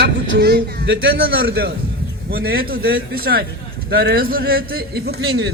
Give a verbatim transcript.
Я почув, дитина народилась. Вони туди спішать, дари зложити і поклін від.